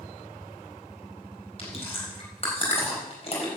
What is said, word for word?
(no speech)